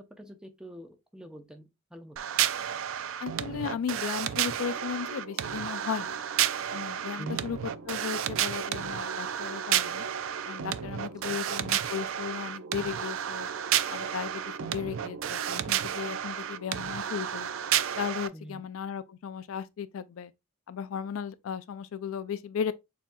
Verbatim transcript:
ব্যাপারটা যদি একটু খুলে বলতেন ভালো হতো। আসলে আমি ব্যায়াম শুরু করেছিলাম যে বেশিদিন হয়নি। মানে ব্যায়ামটা শুরু করতে হয়েছে বলা যায় আমার ডাক্তারের কারণে। কারণ ডাক্তার আমাকে বলেছে আমার কোলেস্টেরল অনেক বেড়ে গিয়েছে, আবার ডায়াবেটিসও বেড়ে গিয়েছে। তো আমি যদি এখন থেকে ব্যায়াম না শুরু করি, তাহলে হচ্ছে হুম, গিয়ে আমার নানা রকম সমস্যা আসতেই থাকবে। আবার হরমোনাল আ সমস্যাগুলো বেশি বেড়ে